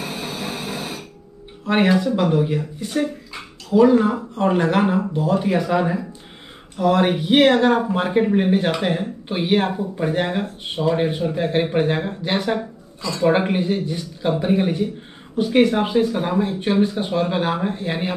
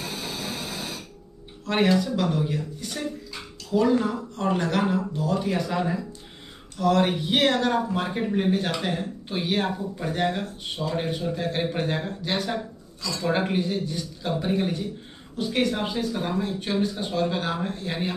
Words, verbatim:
और यहाँ से बंद हो गया। इसे खोलना और लगाना बहुत ही आसान है। और ये अगर आप मार्केट में लेने जाते हैं तो ये आपको पड़ जाएगा सौ डेढ़ सौ रुपये करीब पड़ जाएगा। जैसा आप प्रोडक्ट लीजिए, जिस कंपनी का लीजिए उसके हिसाब से इसका दाम है। एक्चुअल में इसका सौ रुपये दाम है, यानी आप